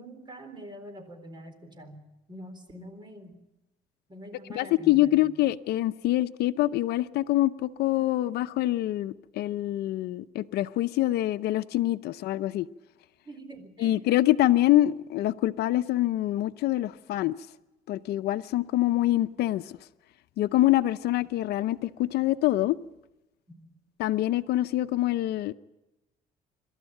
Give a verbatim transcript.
Nunca me he dado la oportunidad de escucharlo. No sé, no me, no me Lo que llama la pasa es que yo atención. creo que en sí el K-pop igual está como un poco bajo el, el- el prejuicio de, de los chinitos o algo así. Y creo que también los culpables son mucho de los fans, porque igual son como muy intensos. Yo como una persona que realmente escucha de todo, también he conocido como el,